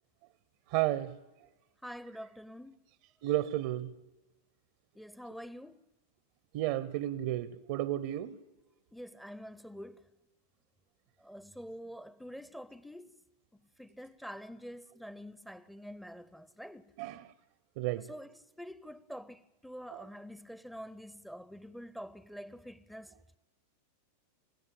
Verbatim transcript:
Hi, Hi, good afternoon. good afternoon. Yes, how are you? Yeah, I'm feeling great. What about you? Yes, I'm also good. Uh, so, today's topic is fitness challenges, running, cycling, and marathons, right? Right. So, it's very good topic to uh, have discussion on this uh, beautiful topic like a fitness